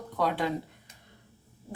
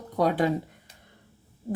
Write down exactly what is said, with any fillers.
cotton.